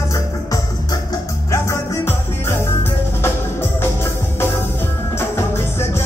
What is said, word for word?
(no speech)